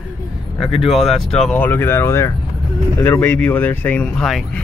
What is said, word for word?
I could do all that stuff. Oh, look at that over there. The little baby over there saying hi.